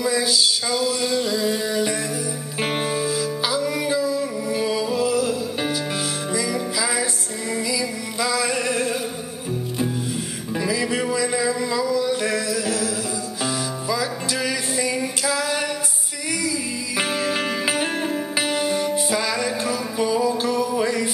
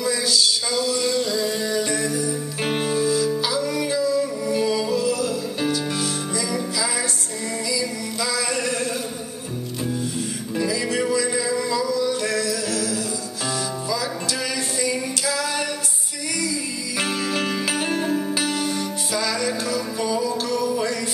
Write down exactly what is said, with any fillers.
my shoulder, I'm gonna watch and passing me by. Maybe when I'm older, what do you think I'd see? If I could walk away